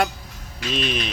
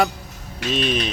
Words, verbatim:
นี่